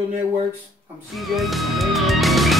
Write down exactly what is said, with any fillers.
Networks. I'm C J.